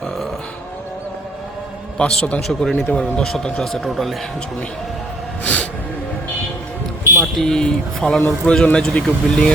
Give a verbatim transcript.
পাঁচ শতাংশ করে নিতে পারবেন। দশ শতাংশ আছে টোটালে জমি। মাটি ফালানোর প্রয়োজন নাই যদি কেউ বিল্ডিং